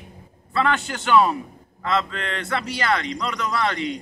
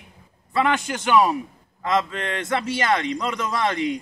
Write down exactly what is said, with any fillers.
dwanaście żon, aby zabijali, mordowali,